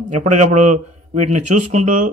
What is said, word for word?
ఎప్పటికప్పుడు వీటిని చూసుకుంటూ